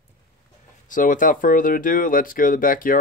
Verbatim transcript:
So without further ado, let's go to the backyard.